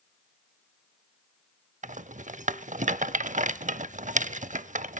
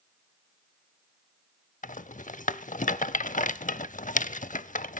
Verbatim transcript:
(no speech)